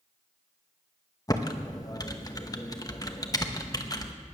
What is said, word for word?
(no speech)